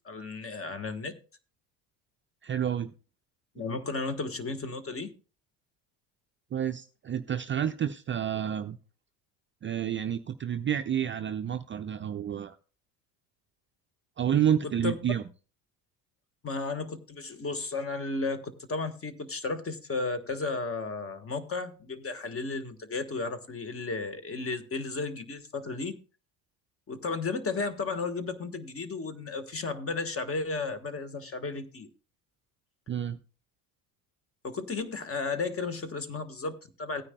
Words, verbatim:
على الن- على النت. حلو أوي. يعني ممكن انا وانت متشابهين في النقطة دي. كويس، أنت اشتغلت في آه، آه، يعني كنت بتبيع إيه على المتجر ده، أو أو إيه المنتج اللي كنت بتبيعه؟ ما انا كنت بش... بص انا ال... كنت طبعا في كنت اشتركت في كذا موقع بيبدأ يحلل لي المنتجات ويعرف لي ايه اللي ايه اللي ايه اللي ظاهر جديد الفترة دي. وطبعا زي ما انت فاهم طبعا هو يجيب لك منتج جديد وفي شعب بدأ الشعبية بدأ يظهر شعبية ليه جديد. مم. فكنت جبت ح- أداة كده مش فاكر اسمها بالظبط تبع